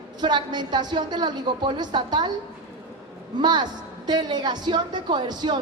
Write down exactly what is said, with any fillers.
fragmentación del oligopolio estatal, más delegación de coerción